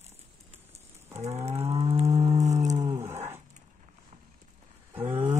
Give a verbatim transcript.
(no speech)